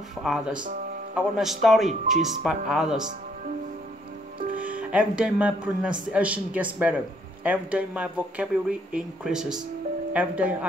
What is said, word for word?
for others. I want my story to inspire others. Every day my pronunciation gets better. Every day my vocabulary increases. Every day I